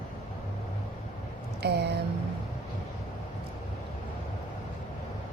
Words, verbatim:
Um,